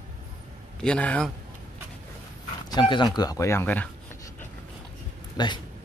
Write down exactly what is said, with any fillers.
Yên nào. Xem cái răng cửa của em cái nào. Đây.